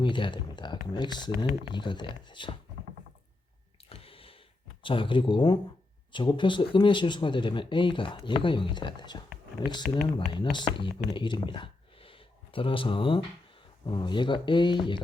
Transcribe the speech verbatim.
이 돼야 됩니다. 그럼 x는 이가 돼야 되죠. 자, 그리고 제곱 플러스 음의 실수가 되려면 a가 얘가 영이 돼야 되죠. x는 마이너스 이분의 일입니다. 따라서 어, 얘가 a, 얘가